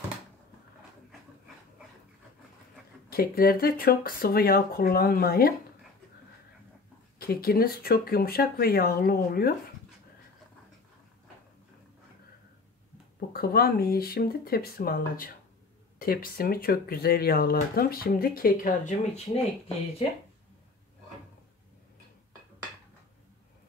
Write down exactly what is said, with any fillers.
Keklerde çok sıvı yağ kullanmayın. Kekiniz çok yumuşak ve yağlı oluyor. Bu kıvam iyi. Şimdi tepsimi alacağım. Tepsimi çok güzel yağladım. Şimdi kek harcımı içine ekleyeceğim.